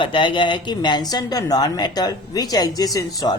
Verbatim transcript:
बताया गया है कि mention the non method which exist in short